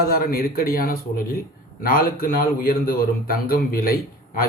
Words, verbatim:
பொருளாதார நெருக்கடியான சூழலில் நாளுக்கு நாள் உயர்ந்து வரும் தங்கம் விலை